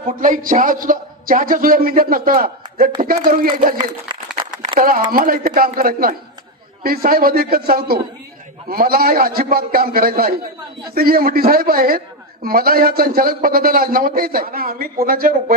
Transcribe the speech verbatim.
कुठलाही चहा सुद्धा चहाच्या सुद्धा मिळत नसताना जर टीका करून घ्यायची असेल तर आम्हाला इथे काम करायचं नाही. पी साहेब अधिकच सांगतो, मला अजिबात काम करायचं आहे. ते जे मोठी साहेब आहेत, मला या संचालक पदाचा राजीनामा द्यायचा आहे. आम्ही कोणाच्या